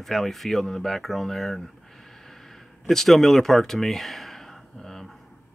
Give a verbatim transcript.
family field in the background there, and it's still Miller Park to me. Um,